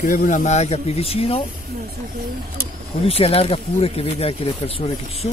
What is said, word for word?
Ti leva una maga qui vicino, così si allarga pure che vede anche le persone che ci sono.